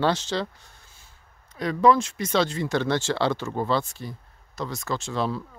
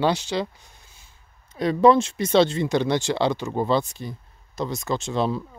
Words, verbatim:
piętnaście, bądź wpisać w internecie Artur Głowacki, to wyskoczy Wam